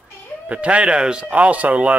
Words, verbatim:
Potatoes also love